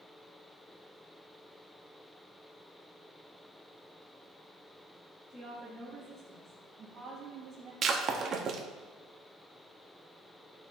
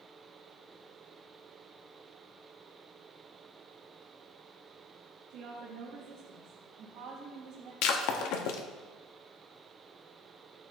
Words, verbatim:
We offer no resistance, and pausing in this method.